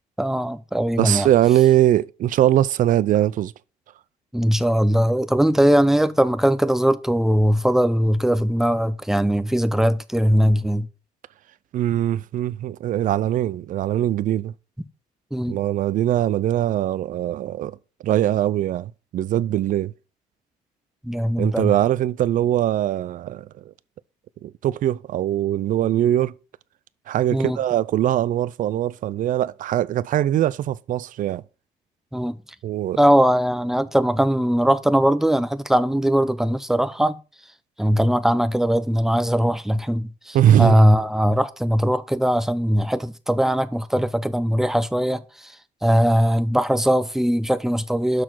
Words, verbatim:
اه تقريبا بس يعني. يعني ان شاء الله السنة دي يعني تظبط. ان شاء الله. طب انت ايه يعني، ايه اكتر مكان كده زرته وفضل كده في دماغك، يعني في ذكريات كتير هناك يعني؟ مم. العلمين العلمين الجديدة. مم. م- مدينة مدينة آه، رايقة أوي يعني، بالذات بالليل. جامد انت ده. عارف انت اللي هو طوكيو او اللي هو نيويورك، حاجة مم. كده كلها انوار في انوار، فاللي هي لا حاجة كانت حاجة جديدة اشوفها في مصر يعني. مم. و... لا هو يعني أكتر مكان رحت أنا برضو، يعني حتة العلمين دي برضو كان نفسي أروحها. يعني أكلمك عنها كده بقيت إن أنا عايز أروح لكن آه رحت مطروح كده عشان حتة الطبيعة هناك مختلفة كده، مريحة شوية. آه البحر صافي بشكل مش طبيعي.